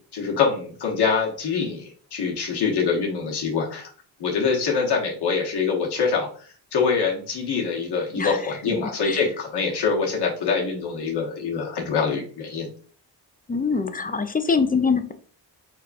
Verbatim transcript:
就是更更加激励你去持续这个运动的习惯。我觉得现在在美国也是一个我缺少周围人激励的一个一个环境吧，所以这个可能也是我现在不再运动的一个一个很主要的原因。嗯，好，谢谢你今天的